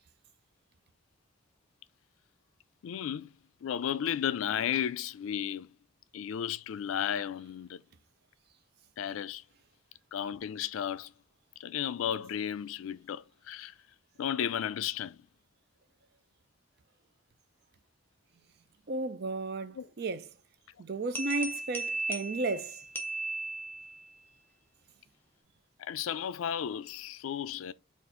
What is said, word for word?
Hmm, probably the nights we used to lie on the terrace, counting stars, talking about dreams we do- don't even understand. Oh god, yes. Those nights felt endless. And somehow so sad.